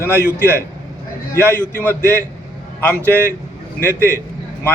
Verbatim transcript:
जना युती आहे। या युतीमध्ये आमचे नेते